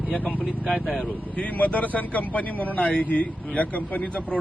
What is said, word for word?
या कंपनीत काय तयार होतं? ही मदरसन कंपनी म्हणून आहे. ही या कंपनीचं प्रोडक्ट